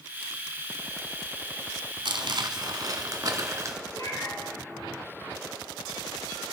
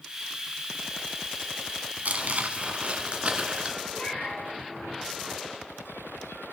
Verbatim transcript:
(no speech)